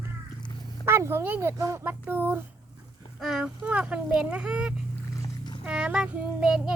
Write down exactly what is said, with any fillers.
บ้านผมจะอยู่ตรงประตูอ่าหัวคันเบนนะฮะอ่าบ้านคันเบน